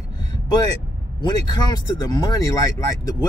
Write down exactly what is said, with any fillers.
But when it comes to the money, like like the, what